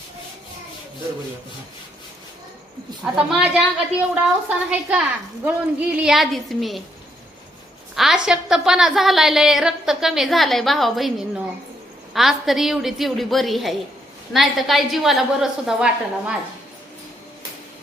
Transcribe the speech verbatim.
आता माझ्या अंगात एवढा अवसान आहे का, गळून गेली आधीच मी. अशक्तपणा झालाय, रक्त कमी झालंय भावा बहिणींनो. आज तरी एवढी तेवढी बरी आहे, नाही तर काय जीवाला बरं सुद्धा वाटलं माझी.